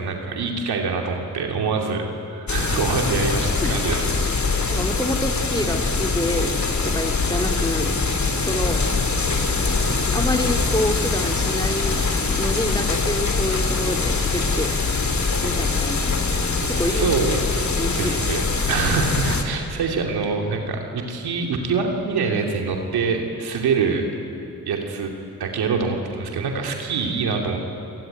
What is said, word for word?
なんかいい機会だなと思って思わずこうやってやりましたって感じです。もともとスキーが好きでとかじゃなく、そのあまりこう普段しないのになんかそういうそういうところでできてよかったな。結構いいので最初あのなんか浮き浮き輪みたいなやつに乗って滑るやつだけやろうと思ってたんですけど、なんかスキーいいなと思って。